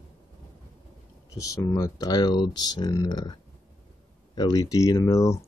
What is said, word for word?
Just some uh, diodes and uh, L E D in the middle.